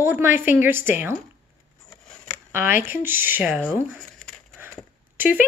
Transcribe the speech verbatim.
hold my fingers down, I can show two fingers.